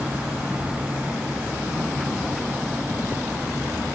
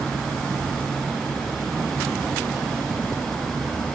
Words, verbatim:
(no speech)